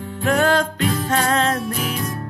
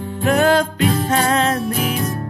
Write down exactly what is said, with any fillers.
left behind these